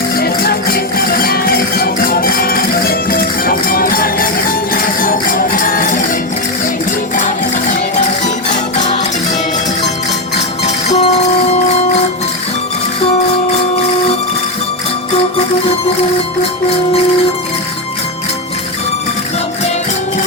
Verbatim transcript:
(no speech)